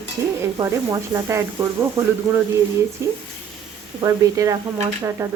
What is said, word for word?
দিচ্ছি। এরপরে মশলাটা অ্যাড করব, হলুদ গুঁড়ো দিয়ে দিয়েছি। এবার বেটে রাখা মশলাটা